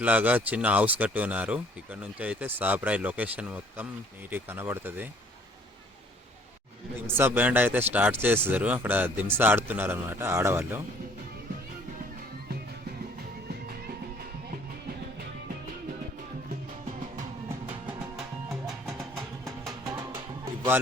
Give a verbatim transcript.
ఇలాగా చిన్న హౌస్ కట్టి ఉన్నారు. ఇక్కడ నుంచి అయితే సాబ్రాయ్ లొకేషన్ మొత్తం నీట్గా కనబడుతుంది. దింసా బ్యాండ్ అయితే స్టార్ట్ చేస్తారు. అక్కడ దింసా ఆడుతున్నారు అనమాట ఆడవాళ్ళు.